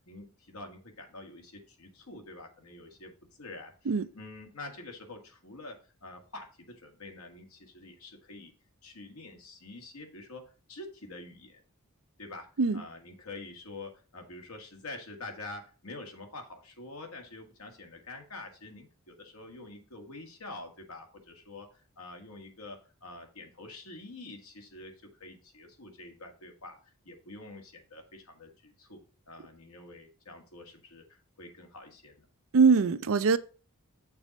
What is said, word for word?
您提到您会感到有一些局促，对吧？可能有一些不自然。嗯嗯，那这个时候除了呃话题的准备呢，您其实也是可以去练习一些，比如说肢体的语言，对吧？嗯啊、呃，您可以说啊、呃，比如说实在是大家没有什么话好说，但是又不想显得尴尬，其实您有的时候用一个微笑，对吧？或者说啊、呃，用一个呃点头示意，其实就可以结束这一段对话，也不用显得非常的局促啊、呃。您认为这样做是不是会更好一些呢？嗯，我觉得